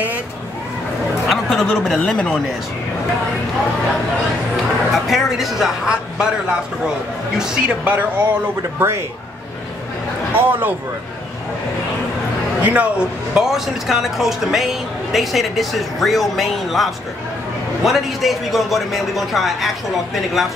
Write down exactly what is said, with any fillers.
I'm gonna put a little bit of lemon on this. Apparently this is a hot butter lobster roll. You see the butter all over the bread. All over it. You know, Boston is kind of close to Maine. They say that this is real Maine lobster. One of these days we're gonna go to Maine, we're gonna try an actual authentic lobster.